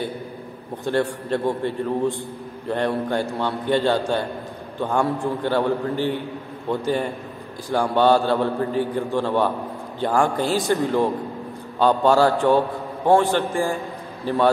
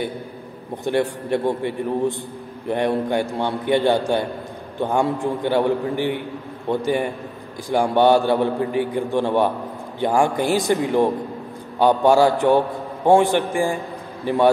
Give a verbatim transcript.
मुख्तलिफ़ जगहों पे जुलूस जो है उनका एहतमाम किया जाता है। तो हम चूँकि रावलपिंडी होते हैं, इस्लामाबाद, रावलपिंडी, गिरदोनवा, जहाँ कहीं से भी लोग आप पारा चौक पहुँच सकते हैं नमाज